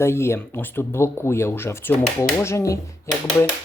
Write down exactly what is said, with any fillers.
дає, ось тут блокує вже в цьому положенні, якби